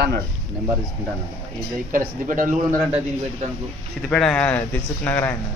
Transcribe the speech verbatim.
అన్నాడు నెంబర్ తీసుకుంటా అన్నాడు. ఇది ఇక్కడ సిద్దిపేట వాళ్ళు కూడా ఉన్నారంట దీనికి పెట్టడానికి. సిద్దిపేట దిల్సుఖ్ నగర్ ఆయన